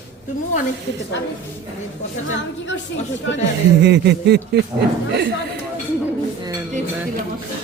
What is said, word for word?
তুমিও অনেক খেতে পারো। আমি কি করছি?